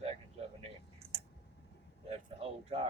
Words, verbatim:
seconds of an inch. That's the whole tire.